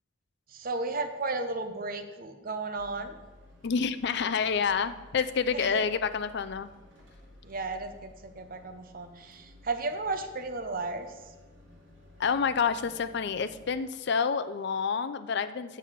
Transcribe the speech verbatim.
So we had quite a little break going on. Yeah, yeah. It's good to get, uh, get back on the phone though. Yeah, it is good to get back on the phone. Have you ever watched Pretty Little Liars? Oh my gosh, that's so funny. It's been so long, but I've been